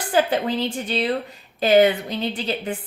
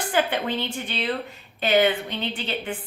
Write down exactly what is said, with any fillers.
step that we need to do is we need to get this